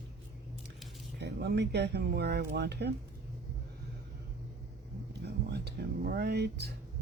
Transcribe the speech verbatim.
Okay, let me get him where I want him. I want him right